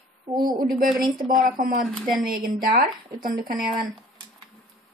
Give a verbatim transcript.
Och, och du behöver inte bara komma den vägen där, utan du kan även